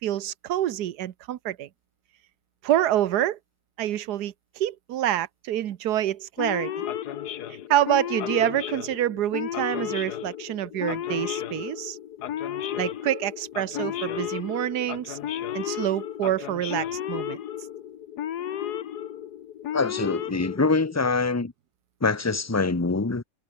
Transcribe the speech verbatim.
feels cozy and comforting. Moreover, I usually keep black to enjoy its clarity. Attention, How about you? Do you ever attention, consider brewing time as a attention, reflection of your day attention, space? Like attention, quick espresso for busy attention, mornings and attention, slow pour for relaxed attention. moments? Absolutely. Brewing time matches my mood.